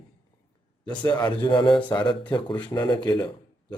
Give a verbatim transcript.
जसं अर्जुनानं सारथ्य कृष्णानं केलं,